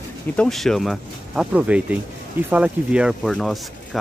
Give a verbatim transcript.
Então chama, aproveitem e fala que vieram por nós.